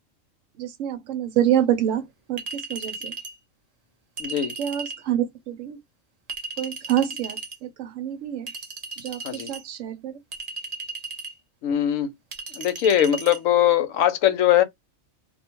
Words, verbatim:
जिसने आपका नज़रिया बदला और किस वजह से? जी। क्या उस खाने से जुड़ी कोई ख़ास याद या कहानी भी है, जो हाँ आपके जी। साथ शेयर करें? हुँ, देखिए मतलब आजकल जो है